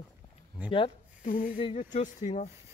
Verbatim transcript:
यार तूने जो चुस्त थी ना